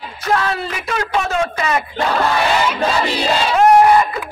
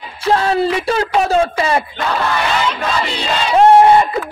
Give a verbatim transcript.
Action, little पदोत्तक।